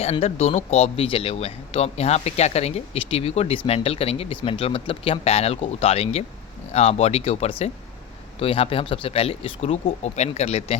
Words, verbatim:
अंदर दोनों कॉप भी जले हुए हैं। तो हम यहाँ पे क्या करेंगे, इस टीवी को डिसमेंटल करेंगे। डिसमेंटल मतलब कि हम पैनल को उतारेंगे बॉडी के ऊपर से। तो यहाँ पे हम सबसे पहले स्क्रू को ओपन कर लेते हैं।